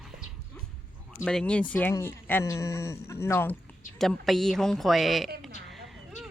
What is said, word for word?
บ่ได้ยินเสียงอันน้องจำปีของข่อย